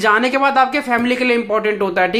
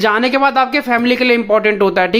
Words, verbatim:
जाने के बाद आपके फैमिली के लिए इंपॉर्टेंट होता है।